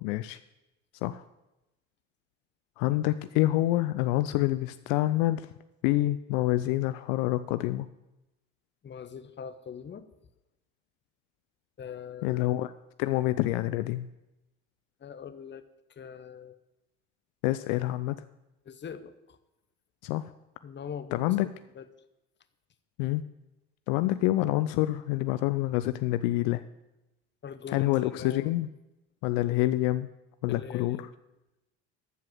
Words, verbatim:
ماشي، صح. عندك ايه هو العنصر اللي بيستعمل في موازين الحرارة القديمة؟ موازين الحرارة القديمة. اللي آه، هو الترمومتر يعني القديم. أقول لك آه، اسأل عامة. الزئبق. صح. إن هو طب موجود أصلا عندك من بدري. مم. طب عندك ايه هو العنصر اللي بيعتبر من الغازات النبيلة؟ أرجون هل هو مثلا. الأكسجين ولا الهيليوم ولا الهيليوم. الكلور؟